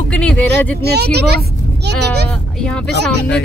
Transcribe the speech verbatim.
नहीं दे रहा जितनी अच्छी वो यहाँ पे सामने